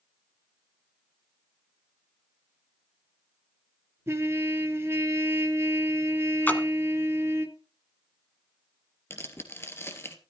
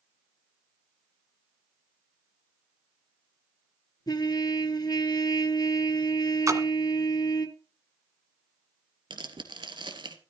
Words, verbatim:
(no speech)